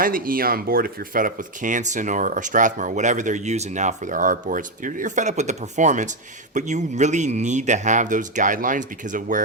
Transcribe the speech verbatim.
Find the Eon board if you're fed up with Canson or, or Strathmore or whatever they're using now for their art boards. You're, you're fed up with the performance, but you really need to have those guidelines because of where